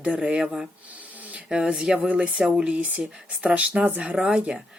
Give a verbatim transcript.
дерева з'явилися у лісі, страшна зграя